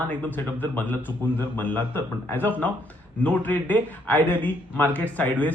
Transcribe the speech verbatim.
एकदम सेटअप जर बनला चुकून जर बनला तर, पण as of now no trade day. Ideally market sideways